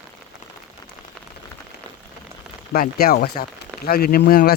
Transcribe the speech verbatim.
บ้านเจ้าว่าซับเราอยู่ในเมืองเรา